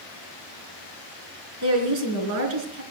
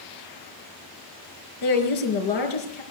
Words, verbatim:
They are using the largest